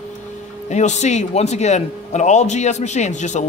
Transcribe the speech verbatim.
And you'll see, once again, on all G S machines, just a